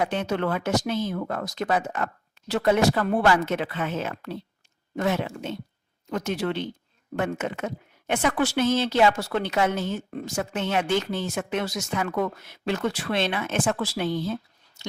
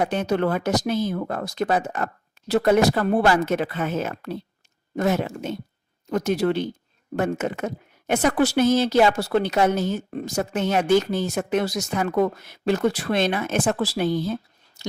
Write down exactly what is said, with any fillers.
जाते हैं तो लोहा टच नहीं होगा। उसके बाद आप जो कलश का मुंह बांध के रखा है आपने वह रख दें, वो तिजोरी बंद कर कर। ऐसा कुछ नहीं है कि आप उसको निकाल नहीं सकते हैं या देख नहीं सकते, उस स्थान को बिल्कुल छुए ना, ऐसा कुछ नहीं है।